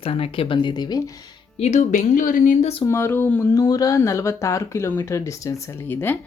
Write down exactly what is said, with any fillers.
ಸ್ಥಾನಕ್ಕೆ ಬಂದಿದ್ದೀವಿ. ಇದು ಬೆಂಗಳೂರಿನಿಂದ ಸುಮಾರು ಮುನ್ನೂರ ನಲವತ್ತಾರು ಕಿಲೋಮೀಟರ್ ಡಿಸ್ಟೆನ್ಸಲ್ಲಿ ಇದೆ.